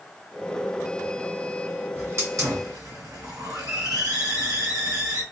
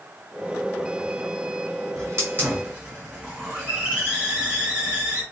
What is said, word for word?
(no speech)